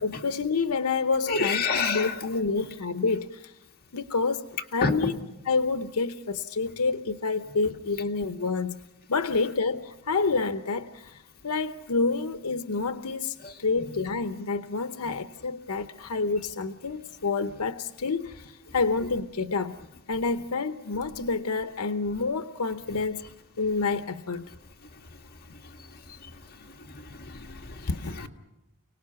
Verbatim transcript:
especially when I was trying to build a new habit because earlier I would get frustrated if I failed even a once. But later I learned that like growing is not this straight line that once I accept that I would something fall but still I want to get up and I felt much better and more confidence in my effort.